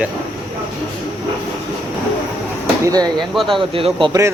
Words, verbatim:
ಇದು ಹೆಂಗೆ ಗೊತ್ತಾಗುತ್ತೆ ಇದು ಕೊಬ್ಬರಿ